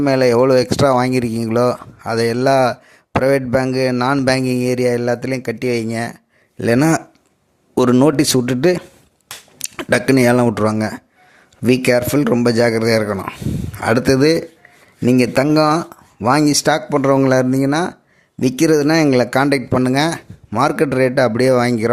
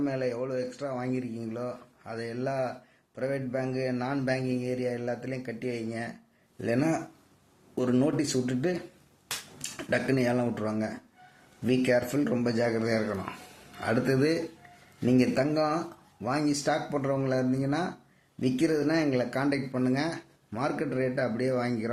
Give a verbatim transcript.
மேலே எவ்வளோ எக்ஸ்ட்ரா வாங்கியிருக்கீங்களோ அதை எல்லா ப்ரைவேட் பேங்கு நான் பேங்கிங் ஏரியா எல்லாத்துலேயும் கட்டி வைங்க. இல்லைன்னா ஒரு நோட்டீஸ் விட்டுட்டு டக்குன்னு ஏலம் விட்ருவாங்க. பி கேர்ஃபுல், ரொம்ப ஜாக்கிரதையாக இருக்கணும். அடுத்தது, நீங்கள் தங்கம் வாங்கி ஸ்டாக் பண்ணுறவங்களா இருந்தீங்கன்னா விற்கிறதுனா எங்களை காண்டாக்ட் பண்ணுங்கள். மார்க்கெட் ரேட்டை அப்படியே வாங்கிக்கிறோம்.